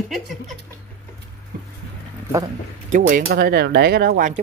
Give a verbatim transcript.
Chú Quyền có thể để cái đó qua chút.